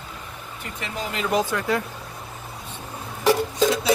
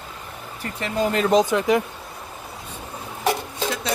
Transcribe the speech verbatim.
Two ten millimeter bolts right there.